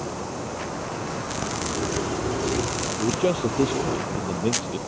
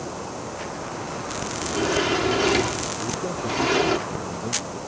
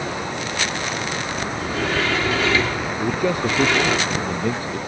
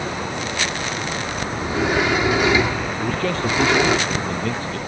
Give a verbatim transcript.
Lucas, the football, the next